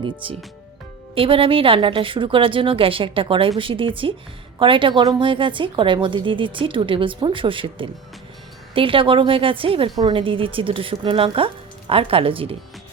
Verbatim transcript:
দিচ্ছি। এবার আমি রান্নাটা শুরু করার জন্য গ্যাসে একটা কড়াই বসিয়ে দিয়েছি। কড়াইটা গরম হয়ে গেছে। কড়াইয়ের মধ্যে দিয়ে দিচ্ছি টু টেবিল স্পুন সর্ষের তেল। তেলটা গরম হয়ে গেছে। এবার ফোড়নে দিয়ে দিচ্ছি দুটো শুকনো লঙ্কা আর কালো জিরে।